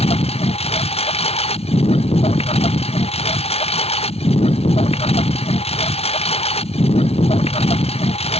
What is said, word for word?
(no speech)